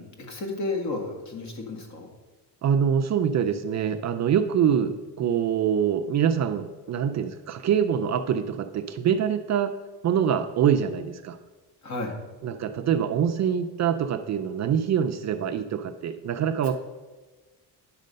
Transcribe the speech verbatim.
Excel で要は記入していくんですか？あの、そうみたいですね。あの、よく、こう、皆さん、なんていうんですか、家計簿のアプリとかって決められたものが多いじゃないですか。はい。なんか、例えば温泉行ったとかっていうのを何費用にすればいいとかって、なかなかわ